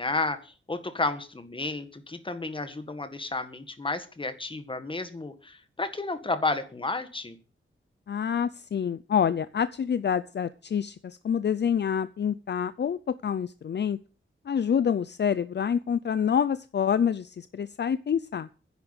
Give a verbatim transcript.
desenhar ou tocar um instrumento, que também ajudam a deixar a mente mais criativa, mesmo para quem não trabalha com arte? Ah, sim. Olha, atividades artísticas como desenhar, pintar ou tocar um instrumento ajudam o cérebro a encontrar novas formas de se expressar e pensar.